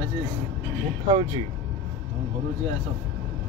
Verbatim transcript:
ଆଜି ଉଠାଉଛି ଘରୁ ଯିଏ ଆସ